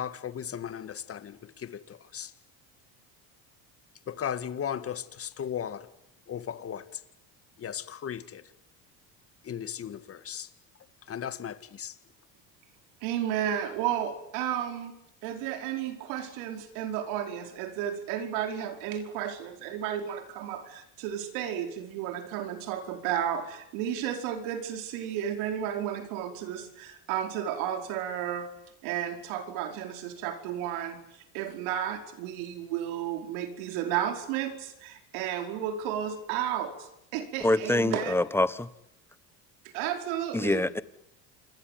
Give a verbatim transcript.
ask for wisdom and understanding, would give it to us. Because he wants us to steward over what he has created in this universe. And that's my piece. Amen. Well, um, is there any questions in the audience? If does anybody have any questions? Anybody want to come up to the stage if you want to come and talk about Nisha? So good to see you. If anybody want to come up to this um, to the altar and talk about Genesis chapter one. If not, we will make these announcements and we will close out. Or thing, uh, Apostle. Absolutely. Yeah.